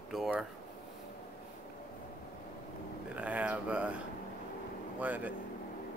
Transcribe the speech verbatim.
door. Then I have uh, one